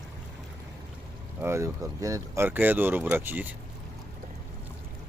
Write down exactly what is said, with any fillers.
Hadi bakalım. Gene arkaya doğru bırak Yiğit.